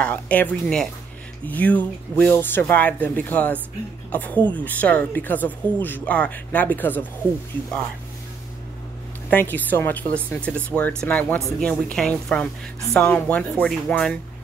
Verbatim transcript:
every net, you will survive them because of who you serve, because of who you are, not because of who you are. Thank you so much for listening to this word tonight. Once again, we came from Psalm one forty-one.